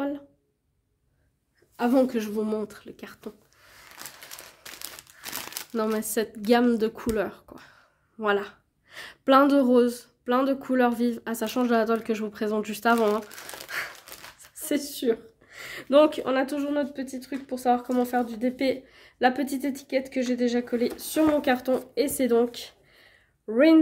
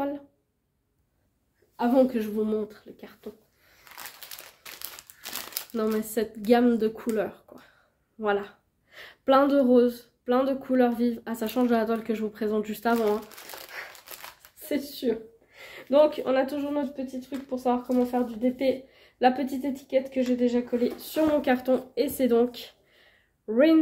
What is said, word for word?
Voilà. Avant que je vous montre le carton. Non mais cette gamme de couleurs quoi. Voilà. Plein de roses, plein de couleurs vives. Ah ça change de la toile que je vous présente juste avant. Hein. C'est sûr. Donc on a toujours notre petit truc pour savoir comment faire du D P. La petite étiquette que j'ai déjà collée sur mon carton. Et c'est donc Rainbow